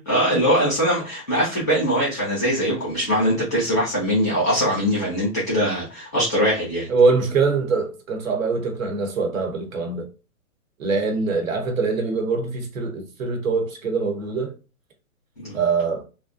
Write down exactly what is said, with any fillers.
آه، اللي هو أصل أنا مقفّل باقي المواد، فأنا زيي زيكم، مش معنى إن أنت بترسم أحسن منّي أو أسرع منّي فإن أنت كده أشطر واحد يعني. هو المشكلة إن أنت كان صعب أوي تقنع الناس وقتها بالكلام ده، لإن عارف أنت لإن بيبقى برضه في ستير stereotypes كده موجودة. آآ